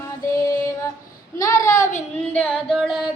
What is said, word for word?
ದೇವ ನರವಿಂದದೊಳಗ